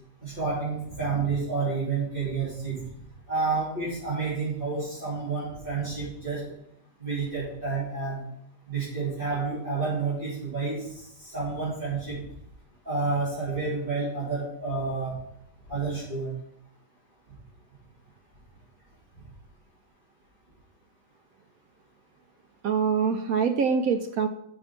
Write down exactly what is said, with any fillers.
starting families or even career shifts. Uh, it's amazing how someone friendship just visited time and distance. Have you ever noticed why someone friendship uh, surveyed while other uh, other student? Uh, I think it's come.